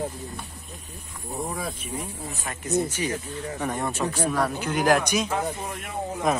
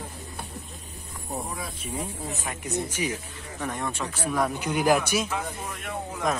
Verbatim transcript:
ikki ming o'n sakkizinchi yil. Mana yonchoq qismlarini ko'ringlar-chi. Mana